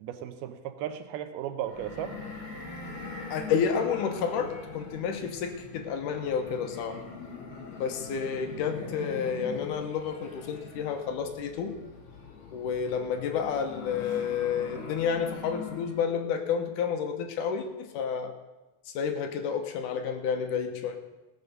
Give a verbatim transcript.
بس بس ما بتفكرش في حاجه في اوروبا او كده صح؟ هي اول ما اتخرجت كنت ماشي في سكه المانيا وكده صراحه. بس جت يعني انا اللغه كنت وصلت فيها وخلصت اي اتنين. ولما جه بقى ال- الدنيا يعني في حوار الفلوس بقى اللي بدا اكونت كده ما ظبطتش قوي، ف سايبها كده اوبشن على جنب يعني بعيد شويه.